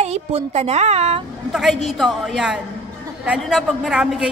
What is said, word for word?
Ay, punta na! Punta kayo dito, o yan. Lalo na pag marami kayo